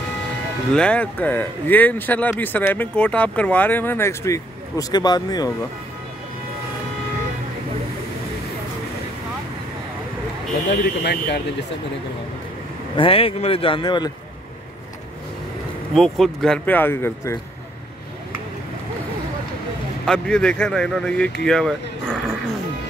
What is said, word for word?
Black है ये। इंशाल्लाह अभी सिरेमिक कोट आप करवा रहे हैं ना नेक्स्ट वीक, उसके बाद नहीं होगा। बंदा भी रिकमेंड कर दे जिससे मैंने करवाया है कि मेरे जानने वाले, वो खुद घर पे आके करते हैं। अब ये देखा ना इन्होंने ये किया हुआ है